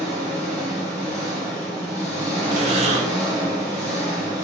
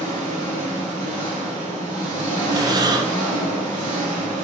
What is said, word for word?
(no speech)